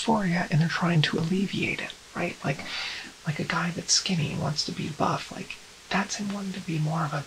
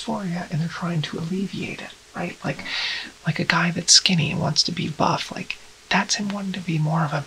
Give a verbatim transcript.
dysphoria and they're trying to alleviate it, right? Like, like a guy that's skinny and wants to be buff, like that's him wanting to be more of a